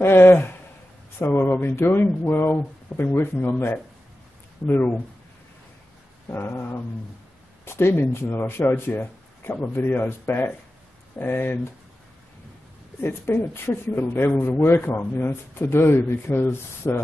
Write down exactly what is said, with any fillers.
Uh, so what have I been doing? Well, I've been working on that little um, steam engine that I showed you a couple of videos back, and it's been a tricky little devil to work on, you know, to do, because uh,